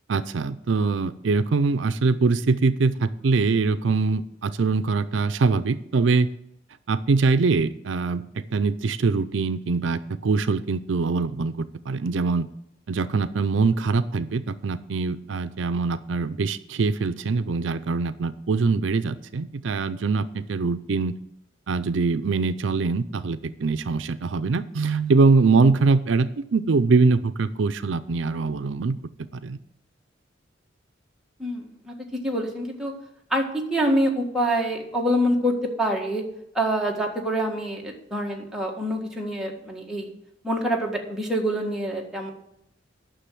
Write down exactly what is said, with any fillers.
আচ্ছা, তো এরকম আসলে পরিস্থিতিতে থাকলে এরকম আচরণ করাটা স্বাভাবিক। তবে আপনি চাইলে আ একটা নির্দিষ্ট রুটিন কিংবা একটা কৌশল কিন্তু অবলম্বন করতে পারেন। যেমন যখন আপনার মন খারাপ থাকবে তখন আপনি আ যেমন আপনার বেশি খেয়ে ফেলছেন এবং যার কারণে আপনার ওজন বেড়ে যাচ্ছে, এটার জন্য আপনি একটা রুটিন আ যদি মেনে চলেন তাহলে দেখবেন এই সমস্যাটা হবে না। এবং মন খারাপ এড়াতে কিন্তু বিভিন্ন প্রকার কৌশল আপনি আরো অবলম্বন করতে পারেন। হুম, আপনি ঠিকই বলেছেন। কিন্তু আর কি, কি আমি উপায় অবলম্বন করতে পারি আ যাতে করে আমি এ ধরেন আ অন্য কিছু নিয়ে মানে এই মন খারাপের বে বিষয়গুলো নিয়ে তেম